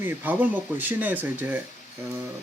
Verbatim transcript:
밥을 먹고 시내에서 이제 어,